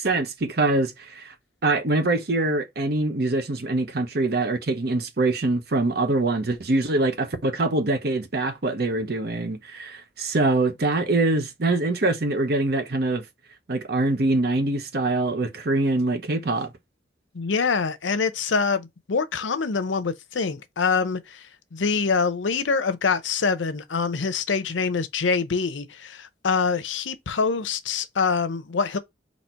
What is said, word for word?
sense because I, whenever I hear any musicians from any country that are taking inspiration from other ones, it's usually like a, from a couple decades back what they were doing. So that is that is interesting that we're getting that kind of like R and B nineties style with Korean like K-pop. Yeah, and it's uh, more common than one would think. Um, the uh, leader of got seven, um, his stage name is J B. Uh, he posts um, what he'll